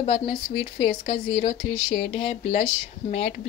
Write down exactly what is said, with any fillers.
बाद में sweet face का ज़ीरो थ्री शेड है ब्लश मैट